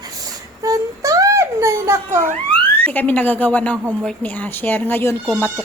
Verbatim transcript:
Tantan! Ay, nako. Hindi kami nagagawa ng homework ni Asher. Ngayon ko matuk